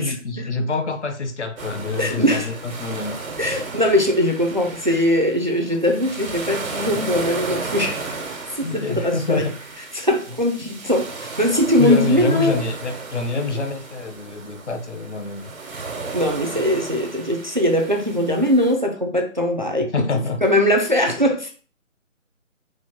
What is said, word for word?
J'ai pas encore passé ce cap euh, de, de, de, de, de... Non mais je, je comprends, c'est, je, je t'avoue que je fais pas toujours pour le non plus. Ça peut te rassurer. Ça prend du temps. Même si tout le monde dit mais non. J'en ai même jamais fait de, de pâtes euh, moi-même. Non mais c'est, c'est, tu sais, il y en a plein qui vont dire mais non, ça prend pas de temps. Bah écoute, il faut quand même la faire.